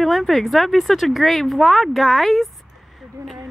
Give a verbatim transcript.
Olympics. That'd be such a great vlog, guys.